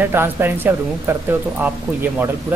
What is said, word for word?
transparency आप remove करते हो तो आपको ये मॉडल पूरा